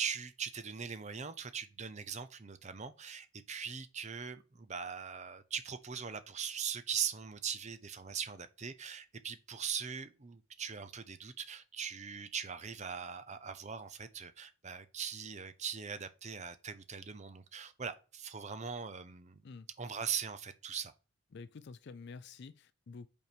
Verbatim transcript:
tu tu t'es donné les moyens, toi tu te donnes l'exemple notamment et puis que, bah, tu proposes voilà pour ceux qui sont motivés des formations adaptées et puis pour ceux où tu as un peu des doutes, tu tu arrives à à à voir en fait, heu, bah, qui, heu, qui est adapté à telle ou telle demande donc voilà, faut vraiment, hem, Mmh. embrasser en fait tout ça. Bah, écoute, en tout cas, merci beau